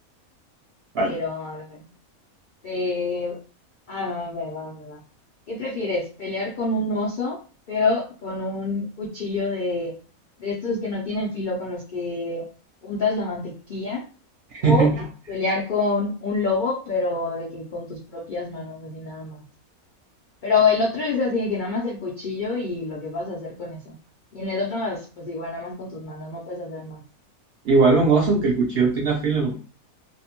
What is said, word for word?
Vale. Pero, a ver. eh, ah, va, va, va, va. ¿Qué prefieres? ¿Pelear con un oso, pero con un cuchillo de, de estos que no tienen filo con los que untas la mantequilla? ¿O pelear con un lobo, pero de que con tus propias manos, así nada más? Pero el otro es así, que nada más el cuchillo y lo que vas a hacer con eso. Y en el otro, es, pues igual, nada más con tus manos, no puedes hacer más. Igual un oso que el cuchillo tenga filo, ¿no?